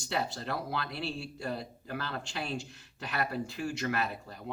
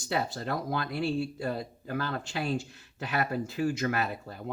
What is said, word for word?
steps. I don't want any uh, amount of change to happen too dramatically. I want